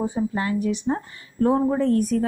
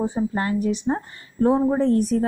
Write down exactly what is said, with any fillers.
కోసం ప్లాన్ చేసిన లోన్ కూడా ఈజీగా